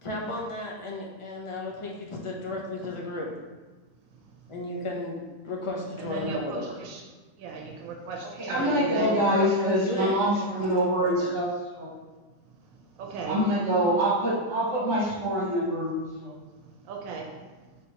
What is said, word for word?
tap on that and, and that'll take you to the, directly to the group. And you can request to join. And then you'll push, yeah, you can request to join. I'm gonna go, guys, because my mom's coming over and stuff, so. Okay. I'm gonna go, I'll put, I'll put my score in the room, so. Okay.